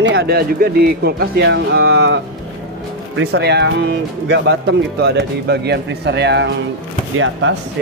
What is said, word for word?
Ini ada juga di kulkas yang uh, freezer yang nggak bottom gitu, ada di bagian freezer yang di atas.